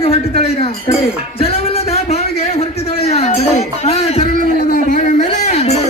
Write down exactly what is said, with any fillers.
ಹೊರಟಿದಳೆಯ ಜಲವಿಲ್ಲದ ಬಾವಿಗೆ ಹೊರಟಿದಳೆಯ ಆ ಜಲವಿಲ್ಲದ ಬಾವಿಯ ಮೇಲೆ